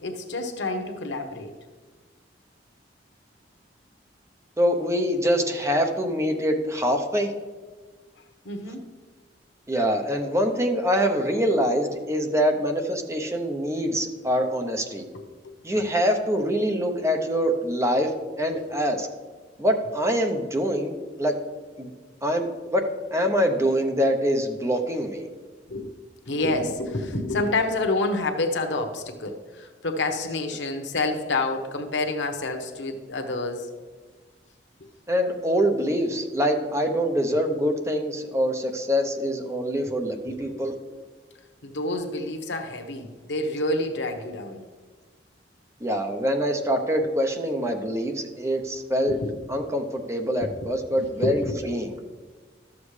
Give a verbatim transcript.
It's just trying to collaborate. So we just have to meet it halfway. Mm-hmm. Yeah, and one thing I have realized is that manifestation needs our honesty. You have to really look at your life and ask, what I am doing, like I'm what am I doing that is blocking me? Yes, sometimes our own habits are the obstacle. Procrastination, self doubt, comparing ourselves to others. And old beliefs like I don't deserve good things or success is only for lucky people. Those beliefs are heavy, they really drag you down. Yeah, when I started questioning my beliefs, it felt uncomfortable at first, but very freeing.